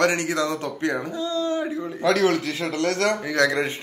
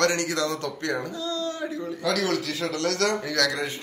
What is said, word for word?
അവൻ എനിക്ക് തന്ന തൊപ്പിയാണ്. അടിപൊളി അടിപൊളി ടീഷർട്ട് അല്ലേ? എനിക്ക് ഭയങ്കര